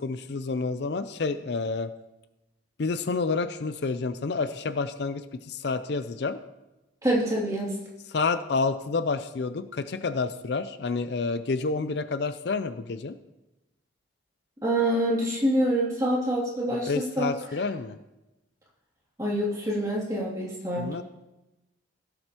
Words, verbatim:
konuşuruz onu o zaman. Şey, e, bir de son olarak şunu söyleyeceğim sana. Afişe başlangıç bitiş saati yazacağım. Tabii tabii yaz. Saat altıda başlıyorduk. Kaça kadar sürer? Hani e, gece on bire kadar sürer mi bu gece? Aa, düşünüyorum saat altıda Beş saat başlasak. sürer mi? Ay yok sürmez ya beş saat. Ama